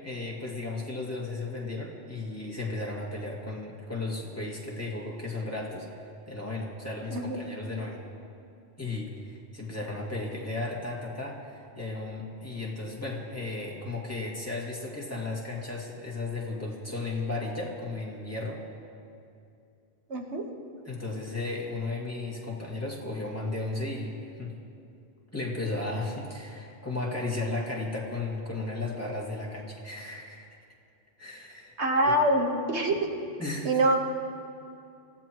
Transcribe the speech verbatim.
eh, pues digamos que los de once se ofendieron y se empezaron a pelear con, con los güeyes que te digo que son re altos, de noveno, o sea, mis Ujú. compañeros de noveno. Y se empezaron a pelear, ta, ta, ta. Y, hay un- y entonces, bueno, eh, como que si has visto que están las canchas esas de fútbol, son en varilla, como en hierro. Ujú. Entonces eh, uno de mis compañeros cogió un man de once y le empezó a como a acariciar la carita con, con una de las barras de la cancha. Ay, y no.